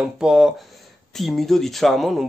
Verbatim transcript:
un po' timido, diciamo, non